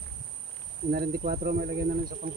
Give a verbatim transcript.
Na rin di four may lagay na lang sa pang